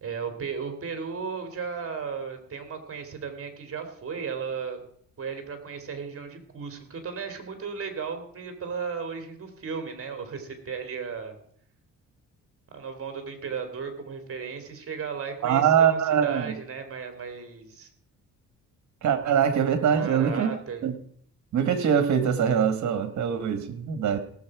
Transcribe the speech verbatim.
É, o, Pe- o Peru já tem uma conhecida minha que já foi, ela foi ali para conhecer a região de Cusco, que eu também acho muito legal pe- pela origem do filme, né? Você ter ali a, a Nova Onda do Imperador como referência e chegar lá e conhecer uma Ah, cidade, né? Mais, mais caraca, é verdade. Eu nunca, caráter. nunca tinha feito essa relação até hoje. Verdade.